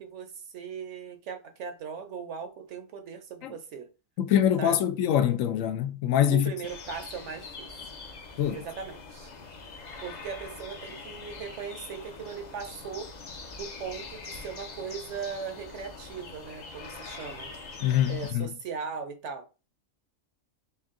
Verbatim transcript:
que você, que a, que a droga ou o álcool tem um poder sobre você, O primeiro passo é o sabe? pior, então, já, né? O mais O difícil. primeiro passo é o mais difícil. Putz. Exatamente. Porque a pessoa tem que reconhecer que aquilo ali passou do ponto de ser uma coisa recreativa, né? Como se chama, Uhum, é, uhum. social e tal.